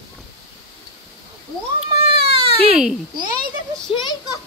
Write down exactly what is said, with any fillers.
ও মা কি এই দেখো সেই কত